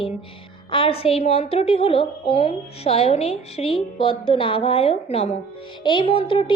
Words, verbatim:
আর সেই মন্ত্রটি হলো ওম শয়নে শ্রী পদ্মনাভায় নমঃ। এই মন্ত্রটি